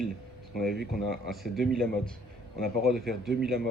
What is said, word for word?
Parce qu'on avait vu qu'on a un, c'est deux mille amotes. On n'a pas le droit de faire deux mille amotes.